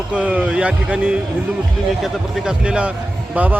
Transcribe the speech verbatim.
या ठिकाणी हिंदू मुस्लिम ऐक्याचं प्रतीक असलेला बाबा